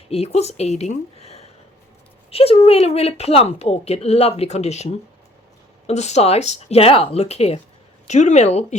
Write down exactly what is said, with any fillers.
equals eighteen. She's really, really plump orchid, lovely condition. And the size, yeah, look here. To the middle,